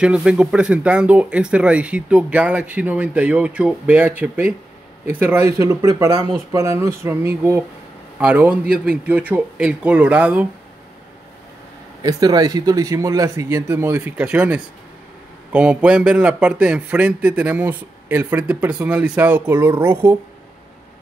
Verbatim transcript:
Yo les vengo presentando este radicito Galaxy noventa y ocho B H P. Este radio se lo preparamos para nuestro amigo Aarón diez veintiocho El Colorado. Este radicito le hicimos las siguientes modificaciones. Como pueden ver en la parte de enfrente tenemos el frente personalizado color rojo.